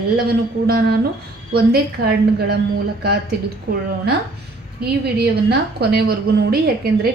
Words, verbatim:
ಎಲ್ಲವನ್ನು ಕೂಡ ನಾನು ಒಂದೇ ಕಾರ್ಡ್ಗಳ ಮೂಲಕ ತಿಳಿದುಕೊಳ್ಳೋಣ. ಈ ವಿಡಿಯೋವನ್ನು ಕೊನೆವರೆಗೂ ನೋಡಿ, ಯಾಕೆಂದರೆ